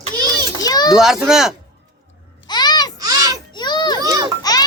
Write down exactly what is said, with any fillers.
दोबारा सुना